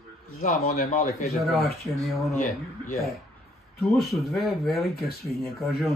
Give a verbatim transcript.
Znam one male, kaže... Zarašćeni, ono... Je, je. E, tu su dve velike svinje, kaže on.